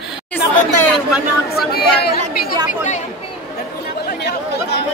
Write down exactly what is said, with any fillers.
Sige, nabigyan ko.